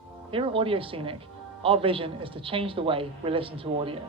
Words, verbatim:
Here at Audio Scenic, our vision is to change the way we listen to audio.